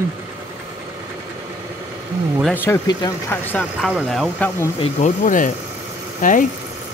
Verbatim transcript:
Ooh, let's hope it don't catch that parallel. That wouldn't be good, would it? Eh?